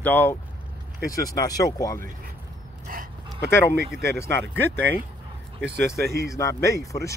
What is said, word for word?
dog, it's just not show quality. But that don't make it that it's not a good thing. It's just that he's not made for the show.